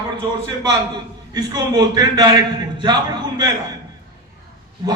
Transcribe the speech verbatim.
पर जोर से बांध दो, इसको हम बोलते हैं डायरेक्ट फोर्स। जहां पर खून बह रहा है